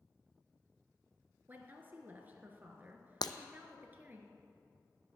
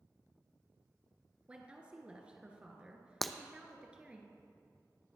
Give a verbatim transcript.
When Elsie left her father, she found that the caring